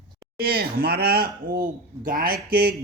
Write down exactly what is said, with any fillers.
ये हमारा वो गाय के